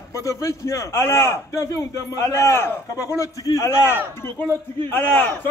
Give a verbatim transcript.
Patafin Allah. Dafi undama. Allah. Kabakolo tigi. Allah. Dugukolo tigi. Allah.